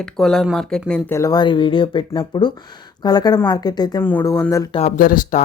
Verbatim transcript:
Kolar market నేను తెల్లవారి video పెట్టినప్పుడు కలకడ మార్కెట్ అయితే మూడు వందలు టాప్ ధర స్టార్ట్